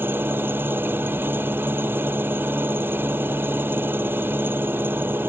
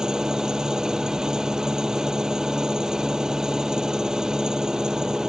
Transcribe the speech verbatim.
(no speech)